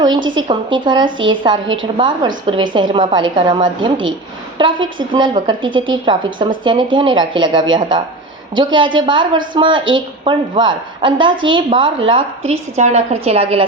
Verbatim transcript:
ONGC company દ્વારા CSR હેઠળ બાર વર્ષ પૂર્વે શહેરમાં પાલિકાના માધ્યમથી ટ્રાફિક સિગ્નલ વકરતી જતી ટ્રાફિક સમસ્યાને ધ્યાને રાખી લગાવ્યા હતા. જો કે આજે બાર વર્ષમાં એક પણ વાર અંદાજે બાર લાખ ત્રીસ હજારના ખર્ચે લાગેલા